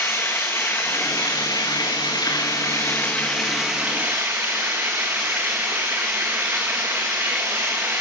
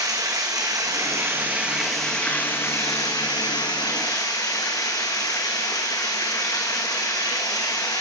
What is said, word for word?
(no speech)